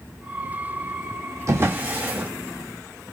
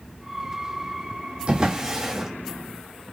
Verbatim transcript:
(no speech)